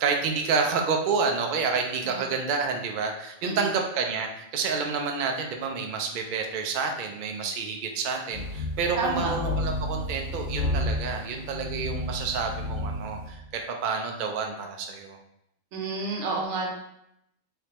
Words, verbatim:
Kahit hindi ka kagwapuhan o kaya kahit hindi ka Mm. kagandahan, 'di ba? Yung Mm. tanggap ka niya. Kasi alam naman natin 'di ba may mas be-better sa'tin, may mas hihigit sa'tin. Pero kung Tama. marunong ka lang makuntento, yun talaga. Yun talaga yung masasabi mong ano, kahit papaano the one para sa'yo. Hmm, oo nga.